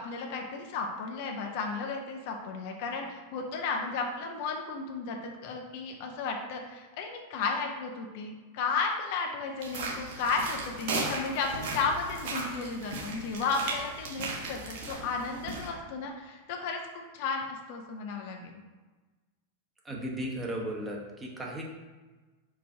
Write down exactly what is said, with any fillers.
आपल्याला काहीतरी सापडलंय बा, चांगलं काहीतरी सापडलंय. कारण होतं ना, म्हणजे आपलं मन गुंतून जातं अ, की असं वाटतं, "अरे, मी काय आठवत होते? काय मला आठवायचंय नेमकं? काय होतं ते नेमकं?" म्हणजे आपण त्यामध्येच गुंतलेलो जातो. जेव्हा आपल्याला ते मिळतं, तर तो आनंद जो असतो ना, तो खरंच खूप छान असतो असं म्हणावं लागेल. अगदी खरं बोललात, की काही